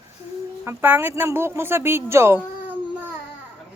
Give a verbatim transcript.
Ang pangit ng buhok mo sa video.